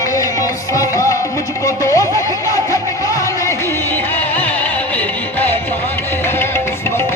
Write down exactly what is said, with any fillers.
मुझको दोज़ख का झटका नहीं है, मेरी पहचान है।